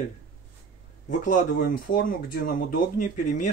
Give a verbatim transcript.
Выкладываем форму, где нам удобнее, перемешиваем.